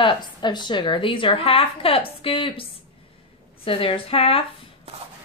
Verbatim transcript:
cups of sugar. These are half cup scoops. So there's half